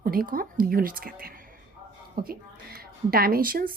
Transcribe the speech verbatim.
उन्हीं को हम यूनिट्स कहते हैं। Okay, dimensions